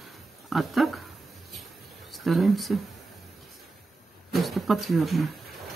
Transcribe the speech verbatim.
А так стараемся просто потвердно.